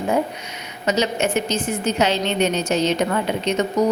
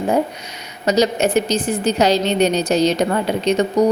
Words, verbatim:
अंदर, मतलब ऐसे पीसेस दिखाई नहीं देने चाहिए टमाटर के। तो